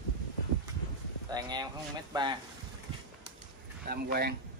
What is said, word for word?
Tàn ngang khoảng một mét ba, tam quan.